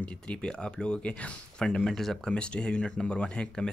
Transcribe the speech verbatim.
twenty three पे आप लोगों के फंडामेंटल्स ऑफ केमिस्ट्री है, यूनिट नंबर वन है